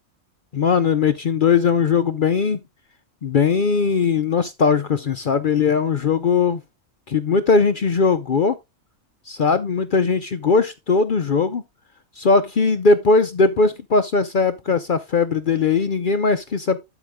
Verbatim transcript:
Mano, Metin dois é um jogo bem, bem nostálgico, assim, sabe? Ele é um jogo que muita gente jogou, sabe? Muita gente gostou do jogo. Só que depois, depois que passou essa época, essa febre dele aí, ninguém mais quis